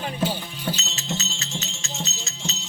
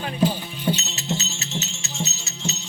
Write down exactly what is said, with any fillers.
பண்ணிக்கோ.